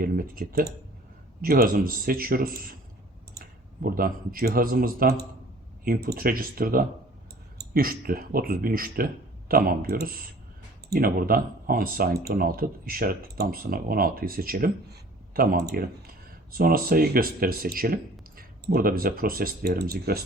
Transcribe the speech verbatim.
etiketi. Cihazımızı seçiyoruz. Buradan cihazımızdan input register'dan üçtü. otuz bin üçtü. Tamam diyoruz. Yine buradan unsigned on altı işaret tıklamasına on altıyı seçelim. Tamam diyelim. Sonra sayı gösteri seçelim. Burada bize proses değerimizi göster.